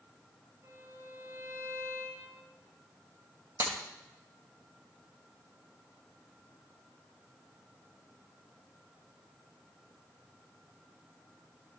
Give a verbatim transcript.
(no speech)